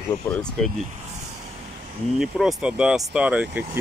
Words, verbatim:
происходить. Не просто, да, старые какие